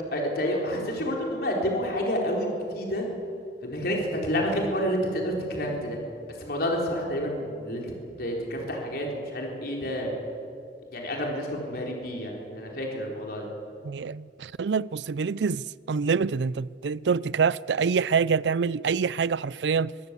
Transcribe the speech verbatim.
تقريبا ما حسيتش برضه ان هم قدموا حاجه قوي جديده في الميكانيكس بتاعت اللعبه غير المره اللي انت تقدر تكرافت ده. بس الموضوع ده الصراحه تقريبا اللي انت تكرافت حاجات مش عارف ايه ده، يعني اغلب الناس كانوا منبهرين بيه. يعني انا فاكر الموضوع ده يعني خلى البوسيبيليتيز انليميتد، انت تقدر تكرافت اي حاجه، تعمل اي حاجه حرفيا.